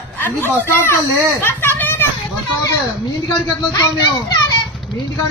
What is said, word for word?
ఇది bus stop కల్లే bus stop me ఇంటికాడికి ఎట్లా వచ్చావు మేము మీ ఇంటికాడ